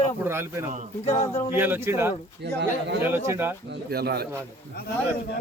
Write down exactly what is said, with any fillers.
అప్పుడు రాలిపోయినప్పుడు ఇవాళ వచ్చిండా ఇవాళ వచ్చిండా